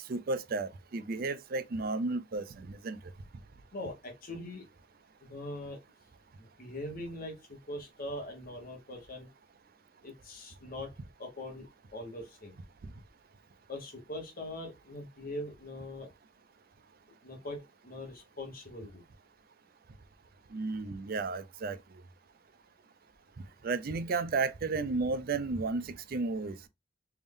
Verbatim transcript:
Superstar. He behaves like normal person, isn't it? No, actually, the behaving like superstar and normal person, it's not upon all those things. A superstar no, behave no, no, quite no, responsibly. Mm, yeah, exactly. Rajinikanth acted in more than one hundred sixty movies.